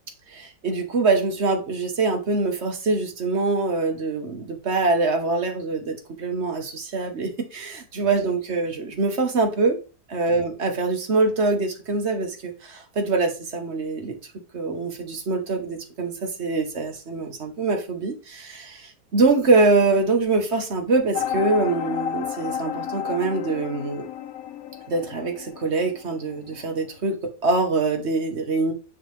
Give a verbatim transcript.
Et du coup, bah, je me suis un j'essaie un peu de me forcer justement, heu, de de pas aller avoir l'air de d'être complètement associable et tu vois? Donc heu, je je me force un peu, heu, à faire du small talk, des trucs comme ça parce qu'en fait, voilà, c'est ça, moi, les les trucs, heu, où on fait du small talk, des trucs comme ça, c'est ça c'est me c'est un peu ma phobie. Donc heu, donc je me force un peu parce que, hem, c'est c'est important quand même de, mmh, d'être avec ses collègues, enfin de de faire des trucs hors, heu, des des réunions.